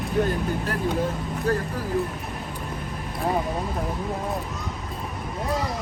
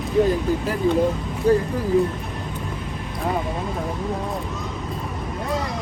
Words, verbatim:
เชื่อยังตื่นเต้นอยู่เลยเชื่อยังตึ้งอยู่อ่ามาลองมาใส่กันนี้เลย